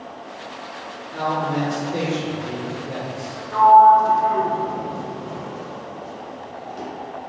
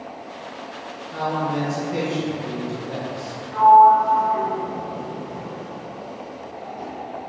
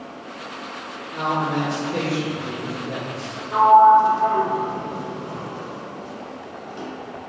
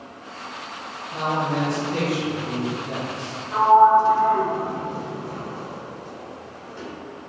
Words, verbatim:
Now emancipation came to Venice.